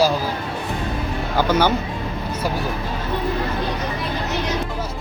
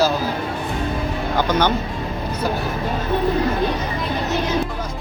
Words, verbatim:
আপনার নাম?